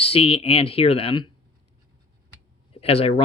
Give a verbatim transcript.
see and hear them as I run.